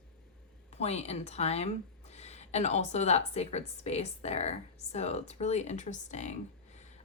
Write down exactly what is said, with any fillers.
point in time, and also that sacred space there. So it's really interesting.